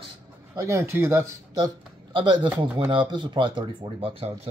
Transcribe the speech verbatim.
I guarantee you that's, that's, I bet this one's went up. This is probably thirty, forty bucks, I would say.